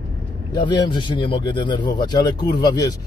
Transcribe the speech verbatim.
Ja wiem, że się nie mogę denerwować, ale kurwa, wiesz,